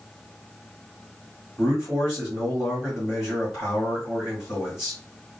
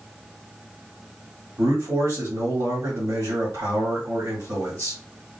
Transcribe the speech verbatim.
Brute force is no longer the measure of power or influence.